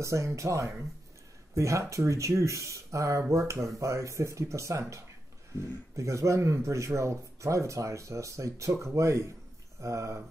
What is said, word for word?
At the same time, we had to reduce our workload by fifty percent. Mm. Because when British Rail privatised us, they took away uh,